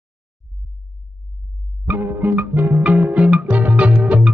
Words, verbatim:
(no speech)